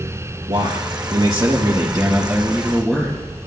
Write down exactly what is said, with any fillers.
Why? When they said it, really, dare not utter even a word.